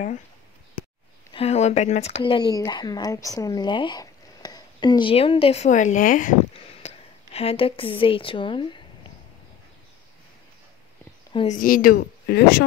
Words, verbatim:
ها هو بعد ما تقلى لي اللحم مع البصل مليح نجيو نضيفو عليه هذاك الزيتون ونزيدو لو